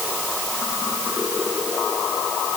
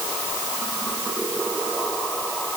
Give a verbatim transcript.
(no speech)